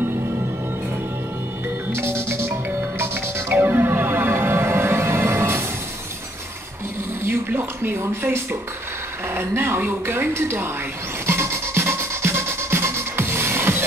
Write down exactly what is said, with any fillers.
You blocked me on Facebook, and now you're going to die.